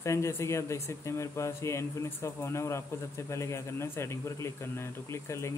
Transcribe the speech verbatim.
Friend जैसे कि आप देख सकते हैं मेरे पास ये इन्फिनिक्स का फ़ोन है और आपको सबसे पहले क्या करना है, सेटिंग पर क्लिक करना है। तो क्लिक कर लेंगे।